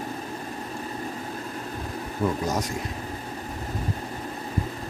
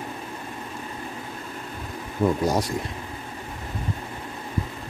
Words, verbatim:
A little glossy.